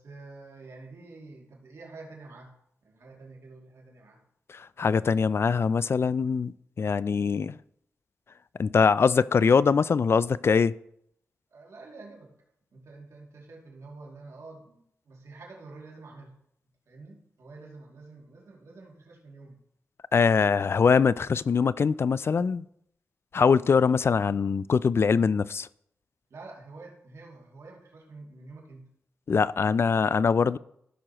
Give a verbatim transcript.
آه، يعني دي طب ايه حاجة تانية معاها؟ يعني حاجة تانية كده، ودي حاجة تانية معاها. حاجة تانية معاها مثلا، يعني انت قصدك كرياضة مثلا ولا قصدك كايه؟ آه، لا اللي يعجبك. انت انت انت شايف اللي هو اللي انا اه بس هي حاجة ضرورية لازم اعملها. انت فاهمني؟ هواية لازم لازم لازم لازم ما تخلاش من يومي. آه هواية ما تخرجش من يومك انت مثلا، حاول تقرا مثلا عن كتب لعلم النفس. لا لا، هواية هي هواية ما تخلاش من من يومك انت. لا انا انا برضو